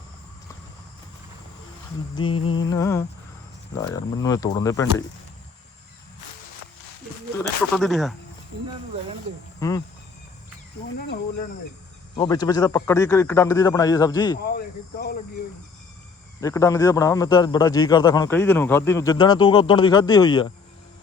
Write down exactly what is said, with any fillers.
ਦੀਨ ਲਾ ਯਾਰ ਮੈਨੂੰ ਇਹ ਤੋੜਨ ਦੇ ਪਿੰਡ ਤੇਰੀ ਟੁੱਟਦੀ ਨਹੀਂ ਹੈ ਇਹਨਾਂ ਨੂੰ ਰਹਿਣ ਦੇ ਹੂੰ ਤੂੰ ਇਹਨਾਂ ਨੂੰ ਹੋ ਲੈਣ ਦੇ ਉਹ ਵਿੱਚ ਵਿੱਚ ਤਾਂ ਪੱਕੜ ਦੀ ਇੱਕ ਡੰਗ ਦੀ ਤਾਂ ਬਣਾਈ ਹੈ ਸਬਜ਼ੀ ਆਹ ਦੇਖ ਕਾਹ ਲੱਗੀ ਹੋਈ ਇੱਕ ਡੰਗ ਦੀ ਤਾਂ ਬਣਾ ਮੈਂ ਤਾਂ ਬੜਾ ਜੀ ਕਰਦਾ ਖਾਣ ਕਈ ਦਿਨ ਖਾਧੀ ਨੂੰ ਜਿੱਦਣ ਤੂੰ ਉਦਣ ਦੀ ਖਾਧੀ ਹੋਈ ਆ